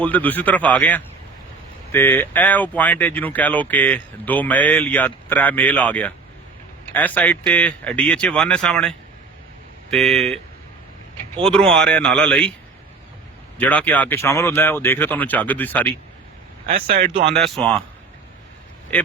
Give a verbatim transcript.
ਪੁਲ ਦੇ ਦੂਸਰੀ तरफ आ गए हैं तो यह वो पॉइंट है जिन्होंने कह लो कि दो मेल या त्रै मेल आ गया। इस साइड ते डी एच ए वन है सामने तो उधरों आ रहा नाला लई जड़ा कि आके शामिल होता है। वो देख रहे तुहानूं झग दी सारी। इस साइड तो आंदा है स्वां। ये